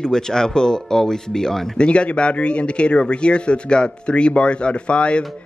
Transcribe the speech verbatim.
which I will always be on. Then you got your battery indicator over here, so it's got three bars out of five.